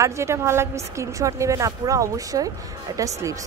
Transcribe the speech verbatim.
আর যেটা ভালো লাগবে স্ক্রিনশট নেবেন আপুরা অবশ্যই। এটা স্লিভস।